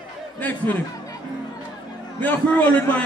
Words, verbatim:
Next minute. We have to roll with my